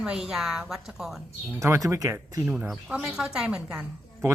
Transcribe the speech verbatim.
วัยยาวัชกรทำไมถึงไม่แกะที่นู่นครับก็ไม่เข้าใจเหมือนกัน